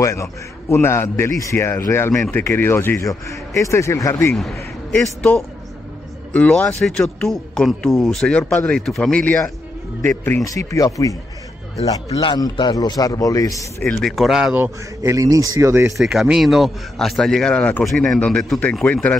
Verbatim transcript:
Bueno, una delicia realmente, querido Gillo. Este es el jardín. Esto lo has hecho tú con tu señor padre y tu familia de principio a fin. Las plantas, los árboles, el decorado, el inicio de este camino hasta llegar a la cocina en donde tú te encuentras